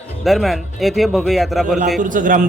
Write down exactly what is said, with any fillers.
दरम्यान येथे भव्य यात्रा भरते.